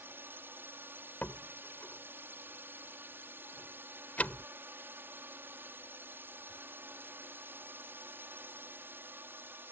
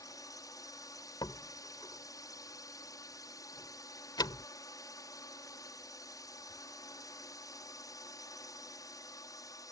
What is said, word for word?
(no speech)